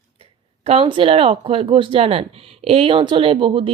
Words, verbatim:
councillor অক্ষয় ঘোষ জানান, এই অঞ্চলে বহুদিন